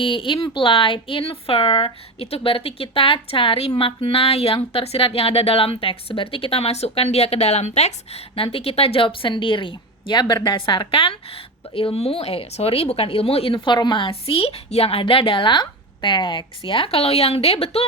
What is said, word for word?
implied, infer, itu berarti kita cari makna yang tersirat yang ada dalam teks. Berarti kita masukkan dia ke dalam teks, nanti kita jawab sendiri. Ya, berdasarkan ilmu, eh sorry bukan ilmu, informasi yang ada dalam teks. Ya, kalau yang D betul